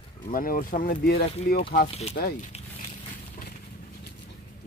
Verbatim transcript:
মানে ওর সামনে দিয়ে রাখলেও খাচ্ছে তাই?